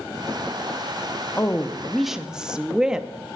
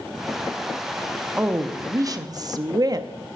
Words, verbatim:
Oh, we should swim.